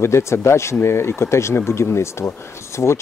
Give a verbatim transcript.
Ведеться дачне і котеджне будівництво. Свого